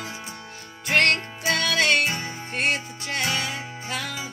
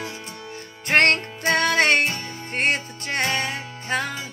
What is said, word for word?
Drink that eight, hit the jack,